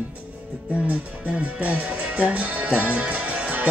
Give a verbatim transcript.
Da, da, da, da, da.